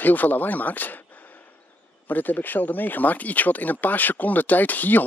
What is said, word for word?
heel veel lawaai maakt. Maar dit heb ik zelden meegemaakt. Iets wat in een paar seconden tijd hier